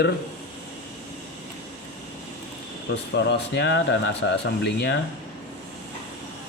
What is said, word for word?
terus porosnya dan assemblingnya